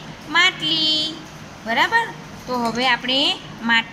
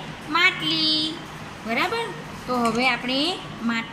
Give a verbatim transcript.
માટલી. બરાબર, તો હવે આપણે માટલી